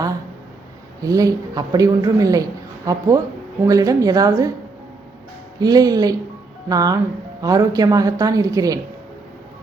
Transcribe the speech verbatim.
இல்லை, அப்படி ஒன்றும் இல்லை. அப்போ உங்களிடம் ஏதாவது? இல்லை இல்லை, நான் ஆரோக்கியமாகத்தான் இருக்கிறேன்.